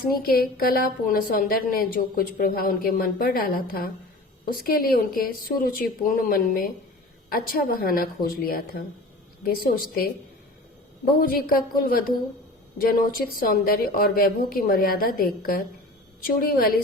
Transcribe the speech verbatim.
रोशनी के कला पूर्ण सौंदर्य ने जो कुछ प्रभाव उनके मन पर डाला था, उसके लिए उनके सुरुचिपूर्ण मन में अच्छा बहाना खोज लिया था। वे सोचते, बहू जी का कुल वधू जनोचित सौंदर्य और वैभव की मर्यादा देखकर चूड़ी वाली